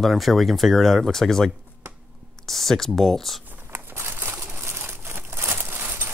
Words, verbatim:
but I'm sure we can figure it out. It looks like it's like six bolts.